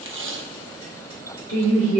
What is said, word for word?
Do you hear